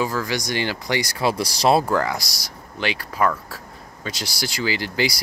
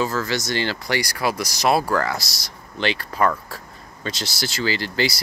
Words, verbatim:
over visiting a place called the Sawgrass Lake Park, which is situated basically